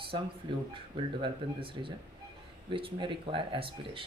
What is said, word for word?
some fluid will develop in this region which may require aspiration.